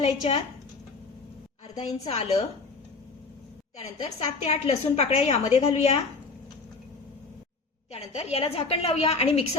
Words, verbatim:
अर्धा इंच आलं, त्यानंतर सात ते आठ लसूण पाकळ्या यामध्ये घालूया. त्यानंतर याला झाकण लावूया आणि मिक्सर